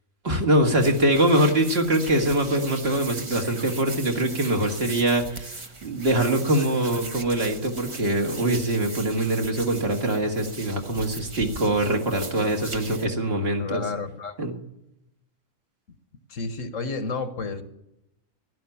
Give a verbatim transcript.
No, o sea, si te digo mejor dicho, creo que eso me, ha pe- me pegó demasiado- bastante fuerte. Yo creo que mejor sería dejarlo como, como de ladito porque, uy, sí, me pone muy nervioso contar otra vez esto y me da como un sustico recordar todos esos, momentos- esos momentos. Claro, claro. Sí, sí. Oye, no, pues.